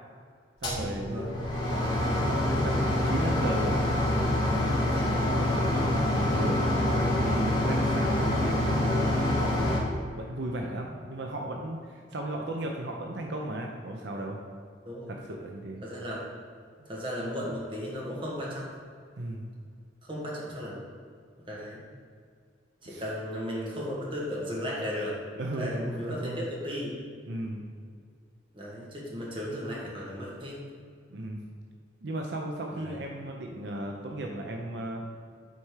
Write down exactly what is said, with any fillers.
三个人格。Vẫn vui vẻ lắm, nhưng mà họ vẫn sau khi họ tốt nghiệp thì họ vẫn thành công mà, không sao đâu. Đúng. Thật sự là như thế. Thật ra là thật ra là muộn một tí nó cũng không quan trọng. Ừ. Không quan trọng cho lắm. Đấy. Chỉ cần mình không có tư tưởng dừng lại là được. Đấy, mình có thể tiếp tục đi. Ừ. Đấy, chứ mà chớ dừng lại thì còn mất hết. Ừ. Nhưng mà sau sau khi em định uh, tốt nghiệp là em uh,